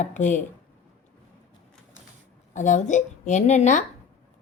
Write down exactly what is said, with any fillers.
அப்பு. அதாவது என்னென்னா